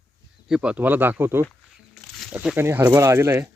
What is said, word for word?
हे पहा तुम्हाला दाखवतो. त्या ठिकाणी हरभरा आलेला आहे.